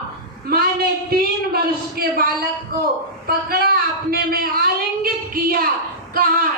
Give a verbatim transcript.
माँ ने तीन वर्ष के बालक को पकड़ा, अपने में आलिंगित किया, कहा